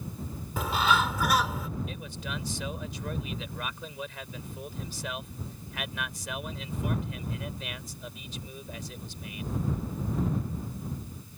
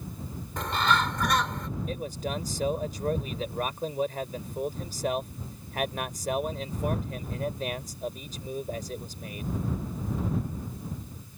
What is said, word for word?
It was done so adroitly that Rocklin would have been fooled himself had not Selwyn informed him in advance of each move as it was made.